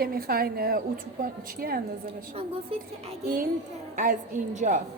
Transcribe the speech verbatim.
میخواین اتوبان چی اندازه بشه؟ این از اینجا